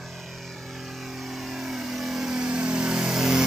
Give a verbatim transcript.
(no speech)